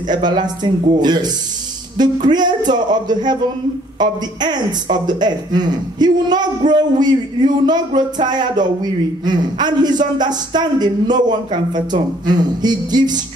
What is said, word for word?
everlasting God. Yes. The creator of the heaven, of the ends of the earth. Mm. He will not grow weary, he will not grow tired or weary. Mm. And his understanding no one can fathom. Mm. He gives